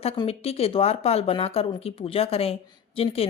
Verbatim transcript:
तक मिट्टी के द्वारपाल बनाकर उनकी पूजा करें। जिनके